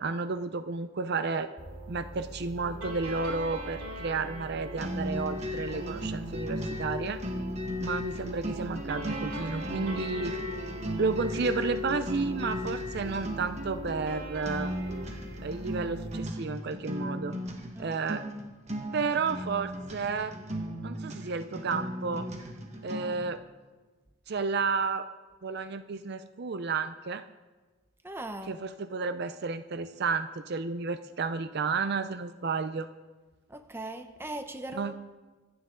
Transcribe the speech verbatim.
hanno dovuto comunque fare metterci molto del loro per creare una rete e andare oltre le conoscenze universitarie, ma mi sembra che sia mancato un pochino, quindi lo consiglio per le basi, ma forse non tanto per eh, il livello successivo in qualche modo. Eh, però forse, non so se sia il tuo campo, eh, c'è la Bologna Business School anche, Ah, che forse potrebbe essere interessante, c'è l'università americana se non sbaglio. ok. Eh, ci darò, Non-